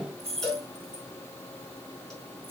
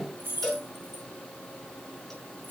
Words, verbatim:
(no speech)